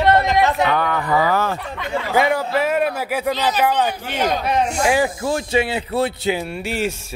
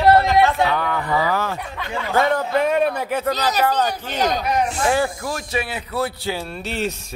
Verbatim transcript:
Ajá. Pero espérenme que esto no acaba aquí. Escuchen, escuchen, dice.